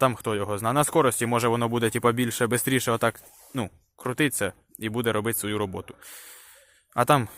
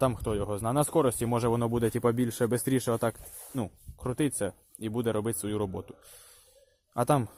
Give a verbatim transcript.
Там хто його знає. На скорості, може, воно буде типу, більше, швидше отак, ну, крутиться і буде робити свою роботу. А там